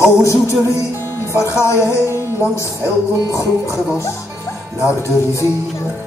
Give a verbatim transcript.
O zoete wind, waar ga je heen? Langs velden groen gewas, naar de rivier.